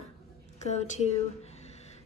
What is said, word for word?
go to